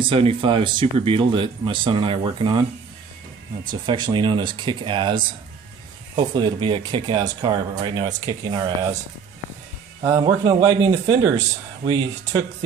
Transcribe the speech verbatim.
seventy-five Super Beetle that my son and I are working on. It's affectionately known as Kick-Ass. Hopefully it'll be a kick-ass car, but right now it's kicking our ass. I'm working on widening the fenders. We took the